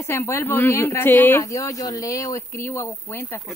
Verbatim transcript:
Se envuelvo bien, gracias sí. a Dios, yo leo, escribo, hago cuentas.